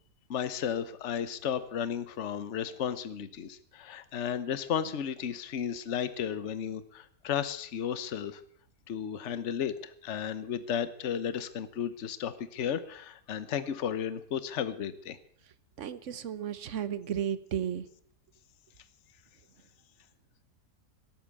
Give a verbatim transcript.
myself, I stop running from responsibilities. And responsibilities feels lighter when you trust yourself to handle it. And with that, uh, let us conclude this topic here. And thank you for your inputs. Have a great day. Thank you so much. Have a great day.